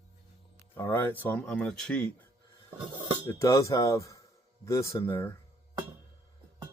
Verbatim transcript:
All right, so I'm, I'm going to cheat. It does have this in there.